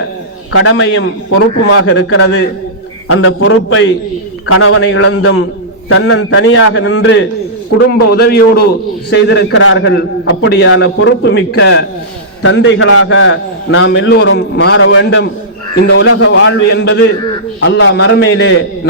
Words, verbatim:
கடமையும் பொறுப்புமாக இருக்கிறது. அந்த பொறுப்பை கணவனை இழந்தும் தன்னன் தனியாக நின்று குடும்ப உதவியோடு செய்திருக்கிறார்கள். அப்படியான பொறுப்பு மிக்க தந்தைகளாக நாம் எல்லோரும் மாற வேண்டும். இந்த உலக வாழ்வு என்பது அல்லாஹ் மறுமையிலே